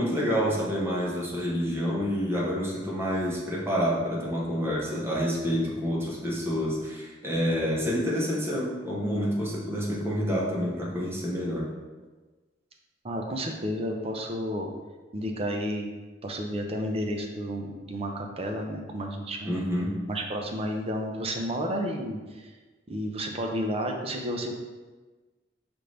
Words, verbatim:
Muito legal saber mais da sua religião e agora eu me sinto mais preparado para ter uma conversa a respeito com outras pessoas. Eh, seria interessante se em algum momento você pudesse me convidar também para conhecer melhor. Ah, com certeza, eu posso indicar aí, posso ver até o endereço do, de uma capela, né, como a gente chama, Uhum. mais próxima aí de onde você mora e, e você pode ir lá e você vê você